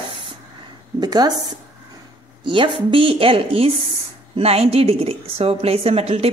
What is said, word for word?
because F B L is ninety degree. So place a metal tip